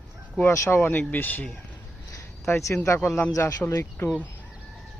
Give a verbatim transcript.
কুয়াশাও অনেক বেশি, তাই চিন্তা করলাম যে আসলে একটু